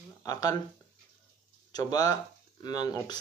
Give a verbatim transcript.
akan coba mengobservasi